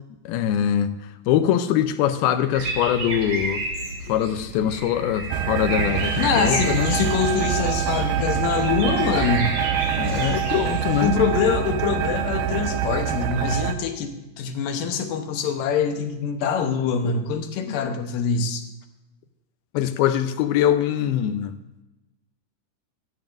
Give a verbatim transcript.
É, ou construir tipo as fábricas fora do fora do sistema solar, fora da. Não, se, né? se construísse as fábricas na Lua, mano. É, pronto, né? O problema, o problema é o transporte, mano. Imagina ter que. Tipo, imagina você compra um celular e ele tem que pintar a Lua, mano. Quanto que é caro pra fazer isso? Eles podem descobrir algum